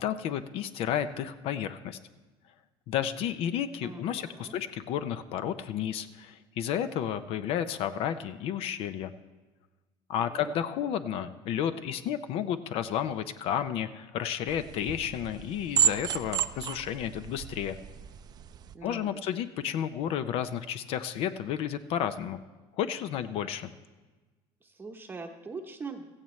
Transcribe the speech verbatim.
сталкивает и стирает их поверхность. Дожди и реки Мгм. уносят кусочки горных пород вниз. Из-за этого появляются овраги и ущелья. А когда холодно, лед и снег могут разламывать камни, расширяют трещины, и из-за этого разрушение идет быстрее. Можем Ясно. обсудить, почему горы в разных частях света выглядят по-разному. Хочешь узнать больше? Слушай, а точно